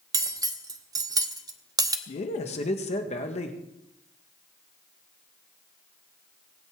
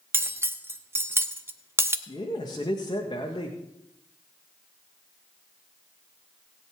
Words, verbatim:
Yes, it is said badly.